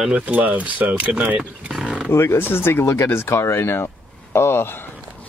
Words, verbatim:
And with love, so good night. Look, let's just take a look at his car right now. Oh.